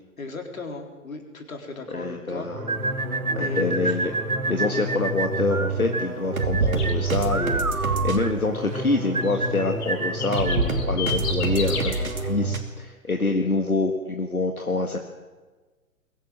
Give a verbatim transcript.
Exactement, oui, tout à fait d'accord Et avec toi. ben, les, Et les- les- les anciens collaborateurs, en fait, ils doivent comprendre ça et, et même les entreprises, ils doivent faire apprendre ça aux- à leurs employés afin qu'ils puissent aider les nouveaux, les nouveaux entrants à